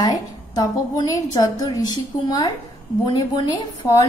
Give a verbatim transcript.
তপবনের যত ঋষিকুমার বনে বনে ফল